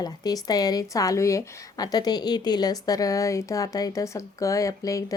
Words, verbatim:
तीच तयारी चालू आहे. आता ते येतीलच तर इथं आता इथं सगळं आपल्या इथं